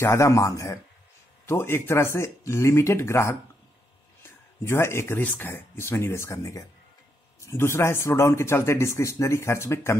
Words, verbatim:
ज़्यादा मांग है तो एक तरह से लिमिटेड ग्राहक जो है एक रिस्क है इसमें निवेश करने का। दूसरा है स्लो डाउन के चलते डिस्क्रिशनरी खर्च में कमी।